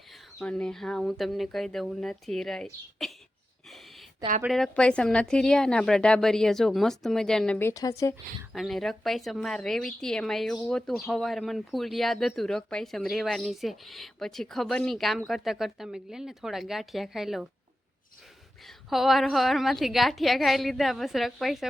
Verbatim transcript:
અને હા હું તમને કહી દઉં નથી રહી તો આપણે રખપાયસમ નથી રહ્યા ને આપણા ડાબરિયા જો મસ્ત મજાના બેઠા છે અને રખપાયસમ મારે રેવી હતી એમાં એવું હતું સવાર મને ફૂલ યાદ હતું રખપાયસમ રહેવાની છે પછી ખબર નહીં કામ કરતાં કરતાં મેં લે ને થોડા ગાંઠિયા ખાઈ લઉં સવાર સવારમાંથી ગાંઠિયા ખાઈ લીધા બસ રખપાયસમ